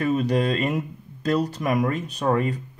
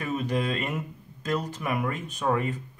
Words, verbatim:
to the inbuilt memory. Sorry